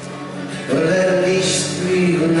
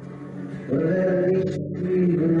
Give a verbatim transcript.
But at least we